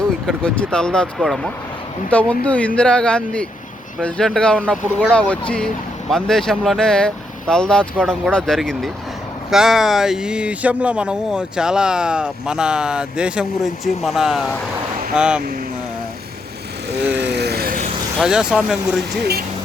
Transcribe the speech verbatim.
ఇక్కడికి వచ్చి తలదాచుకోవడము. ఇంతకుముందు ఇందిరాగాంధీ ప్రెసిడెంట్గా ఉన్నప్పుడు కూడా వచ్చి మన దేశంలోనే తలదాచుకోవడం కూడా జరిగింది. కా ఈ విషయంలో మనము చాలా మన దేశం గురించి, మన ప్రజాస్వామ్యం గురించి